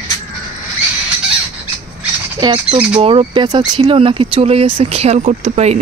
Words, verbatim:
এত বড় পেঁচা ছিল নাকি চলে গেছে খেয়াল করতে পারিনি।